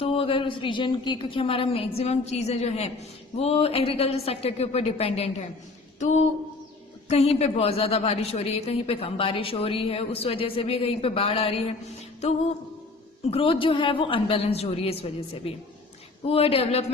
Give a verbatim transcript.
तो अगर उस रीजन की, क्योंकि हमारा मैक्सिमम चीज़ें जो है वो एग्रीकल्चर सेक्टर के ऊपर डिपेंडेंट है, तो कहीं पे बहुत ज़्यादा बारिश हो रही है, कहीं पे कम बारिश हो रही है, उस वजह से भी कहीं पे बाढ़ आ रही है, तो वो ग्रोथ जो है वो अनबैलेंस्ड हो रही है, इस वजह से भी पुअर डेवलपमेंट